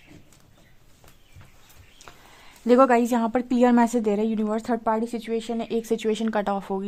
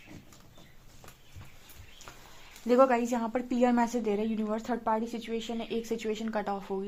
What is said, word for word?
देखो गाइस यहाँ पर क्लियर मैसेज दे रहे हैं यूनिवर्स, थर्ड पार्टी सिचुएशन है, एक सिचुएशन कट ऑफ होगी।